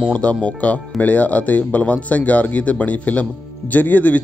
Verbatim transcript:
ਹੋਣ ਦਾ ਮੌਕਾ ਮਿਲਿਆ ਅਤੇ ਬਲਵੰਤ ਸਿੰਘ ਗਾਰਗੀ ਤੇ ਬਣੀ ਫਿਲਮ ਜਰੀਏ ਦੇ